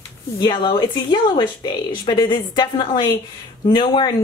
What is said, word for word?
yellow. It's a yellowish beige, but it is definitely nowhere